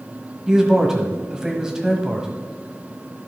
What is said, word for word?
Newsbarton, a famous town part.